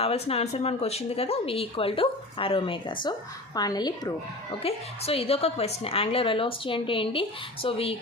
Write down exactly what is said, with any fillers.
కావాల్సిన ఆన్సర్ మనకు వచ్చింది కదా, v equal to R omega. So finally prove. Okay, so ఇదొక క్వశ్చన్. యాంగులర్ వెలాసిటీ అంటే ఏంటి? So v